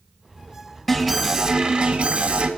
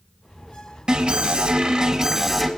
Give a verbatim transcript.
(no speech)